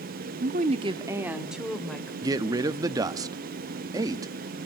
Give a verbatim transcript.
I'm going to give Anne two of my... Get rid of the dust. Eight.